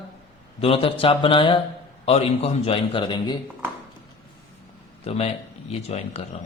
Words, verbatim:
दोनों तरफ चाप बनाया और इनको हम ज्वाइन कर देंगे। तो मैं ये ज्वाइन कर रहा हूं।